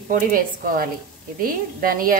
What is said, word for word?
పొడి వేసుకోవాలి. ఇది ధనియా